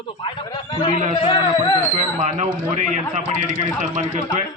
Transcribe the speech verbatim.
मुलीला सन्मान आपण करतोय. मानव मोरे यांचा आपण या ठिकाणी सन्मान करतोय.